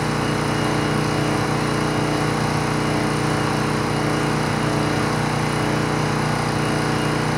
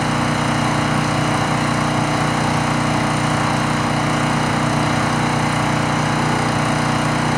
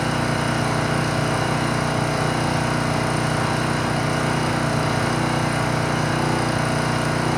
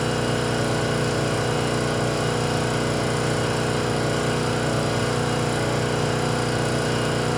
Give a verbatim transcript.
(no speech)